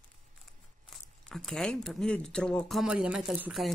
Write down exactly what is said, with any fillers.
ok, per me li trovo comodi da mettere sul calendario.